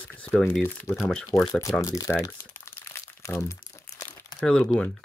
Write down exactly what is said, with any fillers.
spilling these with how much force I put onto these bags. Um, try a little blue one.